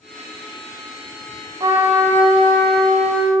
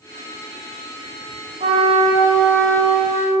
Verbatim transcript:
(no speech)